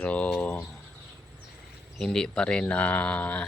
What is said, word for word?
pero hindi pa rin na